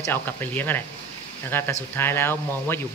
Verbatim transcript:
จะเอากลับไปเลี้ยงอะไรนะครับแต่สุดท้ายแล้วมองว่าอยู่